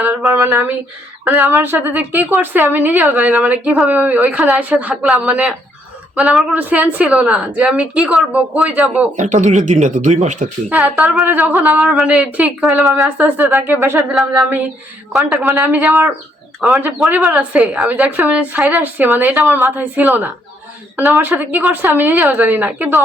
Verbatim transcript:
জানার পর মানে আমি মানে আমার সাথে যে কী করছে আমি নিজেও জানি না, মানে কীভাবে আমি ওইখানে এসে থাকলাম, মানে মানে আমার কোনো সেন্স ছিল না যে আমি কি করব, কই যাব। একটা দুটো দিন না তো দুই মাস থাকছি। হ্যাঁ, তারপরে যখন আমার মানে ঠিক হইলাম আমি আস্তে আস্তে তাকে প্রেশার দিলাম যে আমি কন্ট্যাক্ট মানে আমি যে আমার আমার যে পরিবার আছে, আমি যে এক ফ্যামিলির সাইড আসছি, মানে এটা আমার মাথায় ছিল না, মানে আমার সাথে কি করছে আমি নিজেও জানি না। কিন্তু